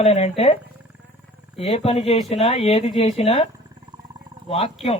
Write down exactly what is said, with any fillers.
అంటే ఏ పని చేసినా ఏది చేసినా వాక్యం